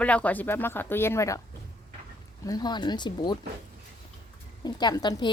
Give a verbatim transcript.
แล้วขอสิไปมาเข้าตู้เย็นไว้ดอกมันร้อนมันสิบูดมันจำตอนเพ